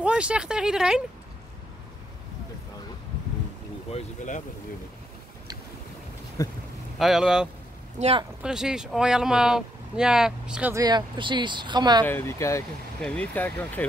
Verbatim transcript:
Royce zegt tegen iedereen? Ik zeg nou, hoe, hoe Royce wil hebben natuurlijk. Hoi allemaal. Ja, precies. Hoi allemaal. Ja, scheelt weer. Precies. Ga maar. Degene die kijken. Degene die niet kijken, kan ik geen